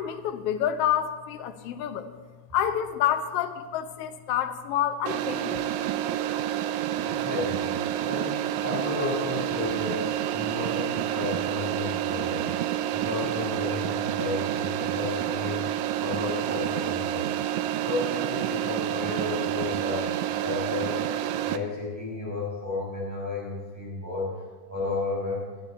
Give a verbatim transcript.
make the bigger task feel achievable. I guess that's why people say start small and take it. Yes, I could also say that the important step is consistency, not just doing it once, but doing a lot consistently. Social media becomes a way of showing up sometimes by checking your phone whenever you feel bored or overwhelmed.